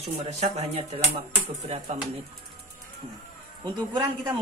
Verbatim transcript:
langsung meresap hanya dalam waktu beberapa menit. Nah, untuk ukuran kita